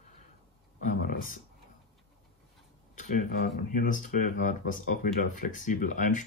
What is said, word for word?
Einmal das Drehrad und hier das Drehrad, was auch wieder flexibel einstellt.